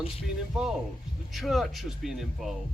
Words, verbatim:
Been involved. The church has been involved.